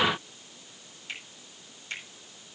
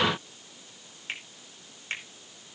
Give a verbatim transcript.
(no speech)